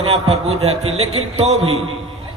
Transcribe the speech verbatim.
पर बोझ है, लेकिन तो भी